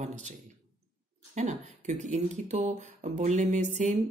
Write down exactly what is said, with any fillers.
होना चाहिए, है ना, क्योंकि इनकी तो बोलने में सेम